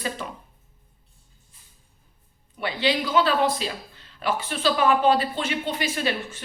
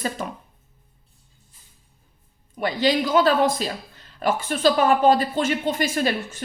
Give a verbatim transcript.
septembre. Ouais, il y a une grande avancée. Hein. Alors que ce soit par rapport à des projets professionnels ou que ce